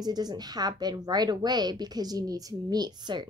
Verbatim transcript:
It doesn't happen right away because you need to meet certain